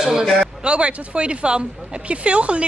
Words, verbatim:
Robert, wat vond je ervan? Heb je veel geleerd?